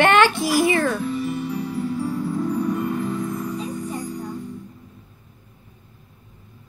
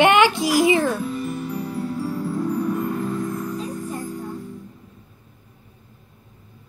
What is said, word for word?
back here.